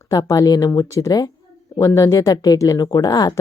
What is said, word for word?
ತಪಾಲಿಯನ್ನು ಮುಚ್ಚಿದ್ರೆ ಒಂದೊಂದೇ ತಟ್ಟೆ ಇಡ್ಲಿನೂ ಕೂಡ ಆ